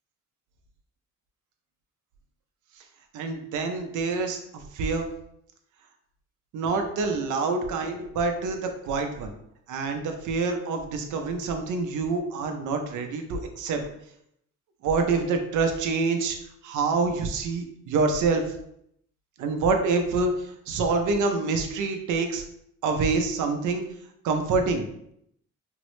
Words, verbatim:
And then there's a fear, not the loud kind, but uh, the quiet one. And the fear of discovering something you are not ready to accept. What if the trust change how you see yourself? And what if uh, solving a mystery takes away something comforting?